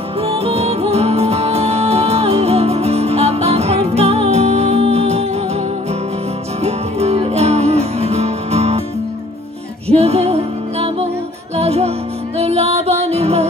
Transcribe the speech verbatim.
Je veux l'amour, la joie, de la bonne humeur.